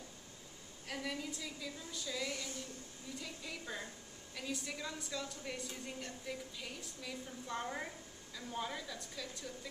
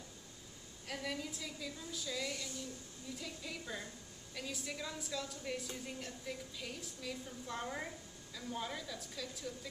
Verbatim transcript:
And then you take paper mache and you, you take paper and you stick it on the skeletal base using a thick paste made from flour and water that's cooked to a thick